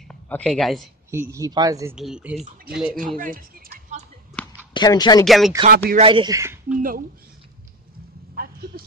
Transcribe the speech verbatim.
Okay, guys, he he paused his his lit music. Kevin trying to get me copyrighted. No.